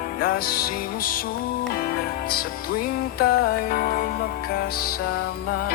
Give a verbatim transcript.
na sinusulat sa tuwing tayo magkasama.